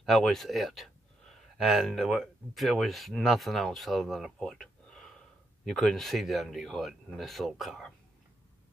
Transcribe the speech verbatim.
That was it. And there, were, there was nothing else other than a foot. You couldn't see the under your hood in this little car.